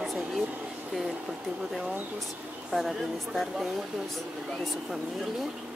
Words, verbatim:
Conseguir que el cultivo de hongos para bienestar de ellos, de su familia,